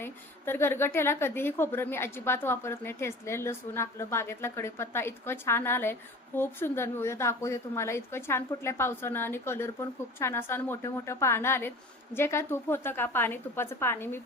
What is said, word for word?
नाही. तर गरगट्याला कधीही खोबरं मी अजिबात वापरत नाही. ठेचलेलं लसूण, आपलं बागेतला कढीपत्ता इतकं छान आलंय, खूप सुंदर. मी उद्या दाखवते तुम्हाला. इतकं छान फुटल्या पावसानं आणि कलर पण खूप छान असा आणि मोठे मोठे पानं आलेत. जे काय तूप होतं का, पाणी तुपाचं पाणी मी